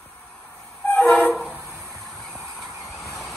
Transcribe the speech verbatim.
(no speech)